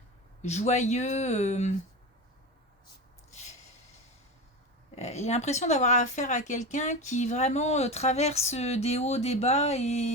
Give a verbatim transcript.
joyeux. Euh, J'ai l'impression d'avoir affaire à quelqu'un qui vraiment euh, traverse des hauts, des bas et